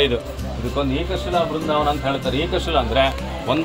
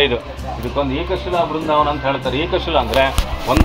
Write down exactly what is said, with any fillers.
ಇದು ಇದಕ್ಕೊಂದು ಏಕಶಿಲಾ ಬೃಂದಾವನ ಅಂತ ಹೇಳ್ತಾರೆ. ಏಕಶಿಲಾ ಅಂದರೆ ಒಂದು